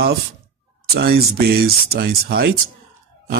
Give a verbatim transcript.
half times base times height,